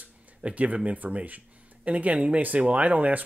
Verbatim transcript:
that give him information. And again, you may say, well, I don't ask